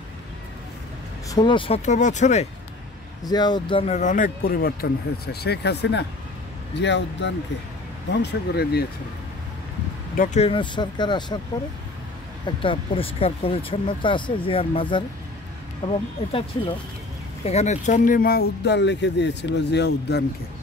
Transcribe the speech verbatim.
ষোলো সতেরো বছরে জিয়া উদ্যানের অনেক পরিবর্তন হয়েছে। শেখ হাসিনা জিয়া উদ্যানকে ধ্বংস করে দিয়েছেন। ডক্টর ইউনূস সরকার আসার পরে একটা পরিষ্কার পরিচ্ছন্নতা আছে জিয়ার মাজারে, এবং এটা ছিল এখানে চন্দ্রিমা উদ্যান লিখে দিয়েছিল জিয়া উদ্যানকে।